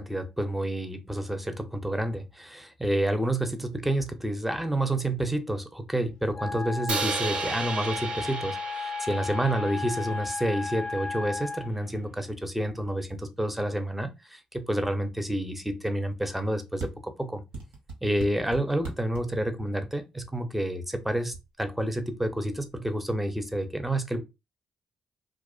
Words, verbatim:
cantidad, pues, muy, pues, hasta cierto punto grande. Eh, algunos gastitos pequeños que tú dices: "Ah, nomás son cien pesitos", okey, pero ¿cuántas veces dijiste de que: "Ah, nomás son cien pesitos"? Si en la semana lo dijiste unas seis, siete, ocho veces, terminan siendo casi ochocientos, novecientos pesos a la semana, que, pues, realmente sí sí terminan pesando después de poco a poco. Eh, algo algo que también me gustaría recomendarte es como que separes tal cual ese tipo de cositas, porque justo me dijiste de que: "No, es que el